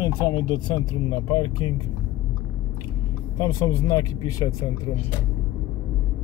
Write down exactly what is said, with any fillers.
Wracamy do centrum na parking. Tam są znaki, pisze centrum.